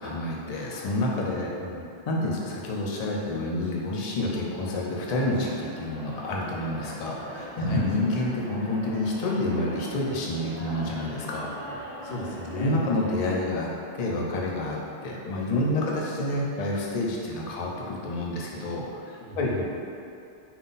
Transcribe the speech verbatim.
考えて、その中で、なんていうんですか、先ほどおっしゃられたように、ご自身が結婚されてふたりの時期っていうものがあると思うんですが、やはり人間って根本的にひとりで生まれてひとりで死んでいくものじゃないですか。そうですよそのね。中の出会いがあって、別れがあって、まあ、いろんな形でね、ライフステージっていうのは変わってくると思うんですけど、やっぱり